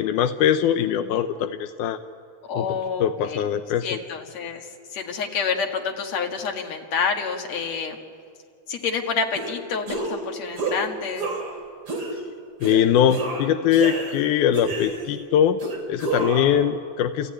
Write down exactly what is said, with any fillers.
tiene más peso y mi mamá ahorita también está un poquito pasada de Okey, sí, peso. entonces sí, entonces hay que ver de pronto tus hábitos alimentarios, eh, si tienes buen apetito, te gustan porciones grandes. Eh, no, fíjate que el apetito, ese también creo que es